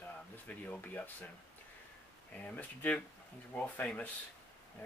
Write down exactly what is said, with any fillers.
um, this video will be up soon. And Mister Duke, he's world famous.